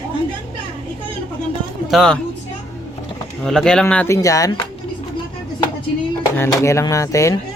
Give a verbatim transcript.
Ang ganda. Ikaw yun, napagandaan mo. Ito. O, lagay lang natin dyan. Ayan, lagay lang natin.